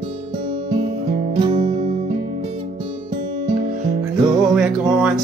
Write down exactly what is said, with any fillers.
I know we're going